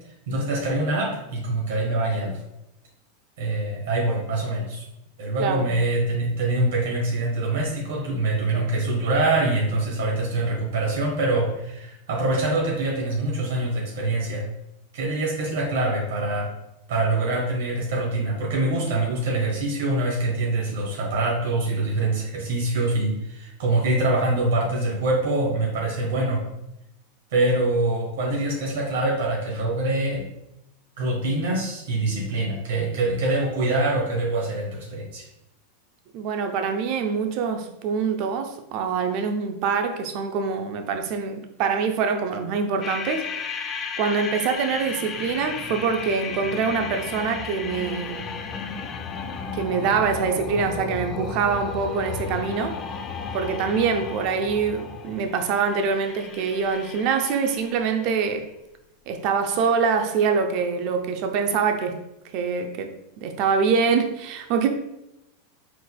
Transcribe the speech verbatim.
Entonces descargué una app y como que ahí me va guiando. Eh, ahí voy, más o menos. Eh, luego claro. me he ten, tenido un pequeño accidente doméstico, tu, me tuvieron que suturar y entonces ahorita estoy en recuperación, pero aprovechando que tú ya tienes muchos años de experiencia, ¿qué dirías que es la clave para, para lograr tener esta rutina? Porque me gusta, me gusta el ejercicio, una vez que entiendes los aparatos y los diferentes ejercicios y como que ir trabajando partes del cuerpo, me parece bueno. Pero, ¿cuál dirías que es la clave para que logre rutinas y disciplina? ¿Qué, qué, qué debo cuidar o qué debo hacer en tu experiencia? Bueno, para mí hay muchos puntos, o al menos un par, que son como, me parecen, para mí fueron como los más importantes. Cuando empecé a tener disciplina fue porque encontré una persona que me, que me daba esa disciplina, o sea, que me empujaba un poco en ese camino. Porque también por ahí me pasaba anteriormente que iba al gimnasio y simplemente estaba sola, hacía lo que, lo que yo pensaba que, que, que estaba bien o que,